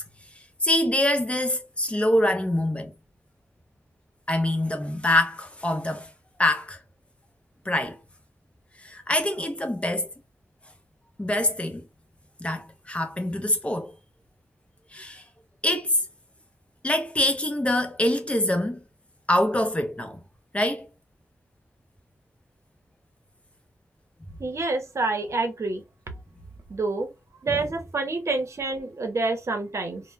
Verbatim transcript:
See, there's this slow running movement. I mean, the back of the pack pride. I think it's the best best thing that happened to the sport. It's like taking the elitism out of it now, right? Yes, I agree. Though there's a funny tension uh, there sometimes.